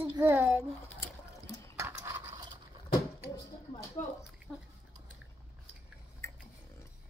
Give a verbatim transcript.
Good. Oh, it's stuck in my throat.